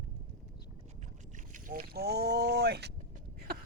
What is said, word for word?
โกโก้ย